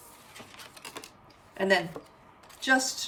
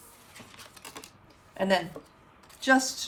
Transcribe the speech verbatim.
And then just